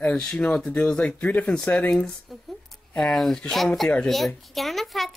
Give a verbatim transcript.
and she know what to do. It's like three different settings, mm-hmm. and you can show them what they are, J J. You're gonna put